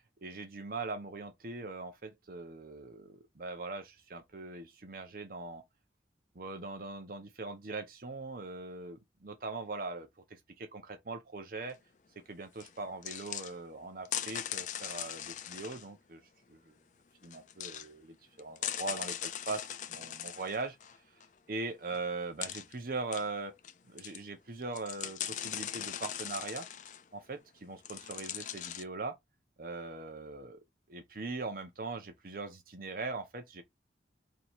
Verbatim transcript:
et j'ai du mal à m'orienter, heu, en fait, heu, bah, voilà, je suis un peu submergé dans ouais, dans dans dans différentes directions, heu, notamment, voilà, pour t'expliquer concrètement le projet, c'est que bientôt je pars en vélo, heu, en Afrique, heu, faire, heu, des vidéos donc heu, je je filme un peu, heu, les différents endroits dans lesquels je passe mon mon voyage et heu, bah, j'ai plusieurs, heu, j'ai j'ai plusieurs, heu, possibilités de partenariat, en fait, qui vont sponsoriser ces vidéos-là, heu et puis en même temps, j'ai plusieurs itinéraires, en fait, j'ai